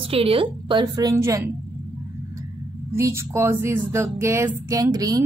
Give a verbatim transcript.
stadial perforation, which causes the gas gangrene.